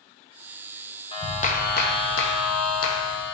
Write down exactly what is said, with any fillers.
(no speech)